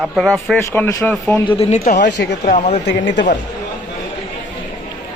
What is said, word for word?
আপনারা ফ্রেশ কন্ডিশনের ফোন যদি নিতে হয় সেক্ষেত্রে আমাদের থেকে নিতে পারেন।